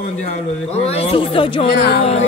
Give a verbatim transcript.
Un diavolo, di Giorno.